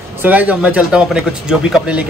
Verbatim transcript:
so guys मैं चलता हूँ अपने कुछ जो भी कपड़े लेके